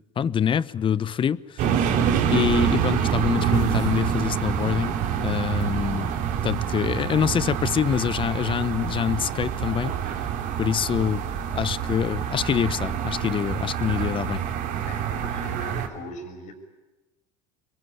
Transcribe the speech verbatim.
pronto, de neve, do, do frio. E, e pronto, gostava muito de experimentar um dia fazer snowboarding. Um, tanto que eu não sei se é parecido, mas eu já, eu já, ando, já ando de skate também. Por isso acho que, acho que iria gostar. Acho que, iria, acho que me iria dar bem.